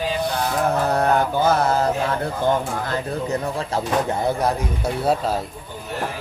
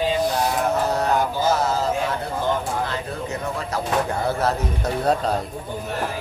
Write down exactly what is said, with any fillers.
Có ba đứa con, hai đứa kia nó có chồng có vợ ra riêng tư hết rồi.